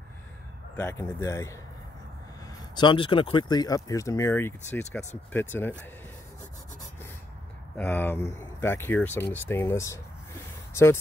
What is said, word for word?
back in the day. So I'm just going to quickly, up, oh, here's the mirror. You can see it's got some pits in it. Um, back here, some of the stainless. So it's